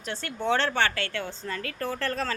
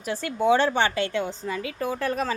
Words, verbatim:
వచ్చేసి border part అయితే వస్తుందండి. టోటల్గా